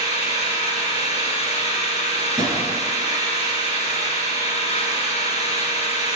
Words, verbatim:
(no speech)